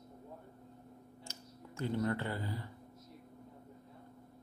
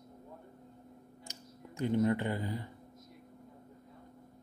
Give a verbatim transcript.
तीन मिनट रह गए हैं।